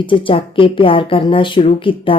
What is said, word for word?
ਵਿੱਚ ਚੱਕ ਕੇ ਪਿਆਰ ਕਰਨਾ ਸ਼ੁਰੂ ਕੀਤਾ।